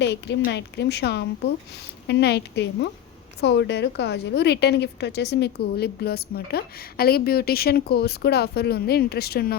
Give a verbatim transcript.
Day cream, night cream, shampoo and night cream, powder, kajal. Return gift వచ్చేసి మీకు lip gloss అన్నమాట. అలాగే beautician course కూడా ఆఫర్లో ఉంది. ఇంట్రెస్ట్ ఉన్న